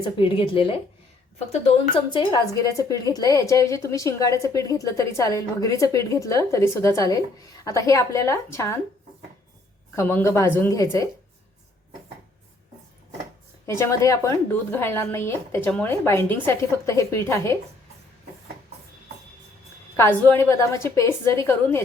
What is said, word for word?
पीठ घेतलेलं आहे. फक्त दोन चमचे राजगिऱ्याचं पीठ घेतलंय. याच्याऐवजी तुम्ही शिंगाड्याचं पीठ घेतलं तरी चालेल, भगरीचं पीठ घेतलं तरी सुद्धा चालेल. आता हे आपल्याला छान खमंग भाजून घ्यायचंय. याच्यामध्ये आपण दूध घालणार नाहीये, त्याच्यामुळे बाइंडिंगसाठी फक्त हे पीठ आहे. काजू आणि बदामाची पेस्ट जरी करून